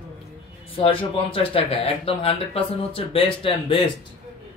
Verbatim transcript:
ছয়শো পঞ্চাশ টাকা, একদম হান্ড্রেড পার্সেন্ট হচ্ছে বেস্ট অ্যান্ড বেস্ট।